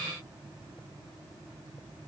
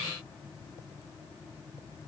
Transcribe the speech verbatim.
(no speech)